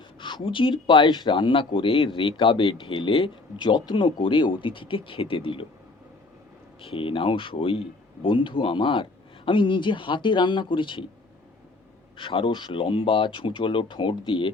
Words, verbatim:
সুজির পায়েস রান্না করে রেকাবে ঢেলে যত্ন করে অতিথিকে খেতে দিল। খেয়ে নাও সই বন্ধু আমার, আমি নিজে হাতে রান্না করেছি। সারস লম্বা ছুঁচলো ঠোঁট দিয়ে